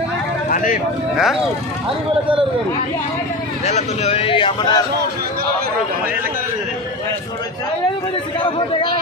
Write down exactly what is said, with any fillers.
Hah? Jalan tuh nih, amanah.